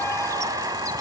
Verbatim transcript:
(no speech)